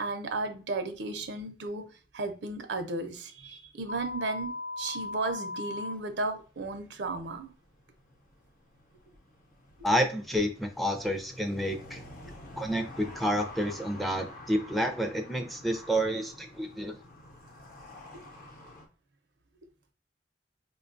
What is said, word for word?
and a dedication to helping others, even when she was dealing with her own trauma. I appreciate when authors can make connect with characters on that deep level. It makes the story stick with you.